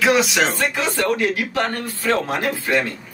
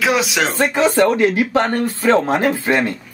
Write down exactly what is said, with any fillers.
sickle cell. Sickle cell, the deep pan and frame, man, and frame.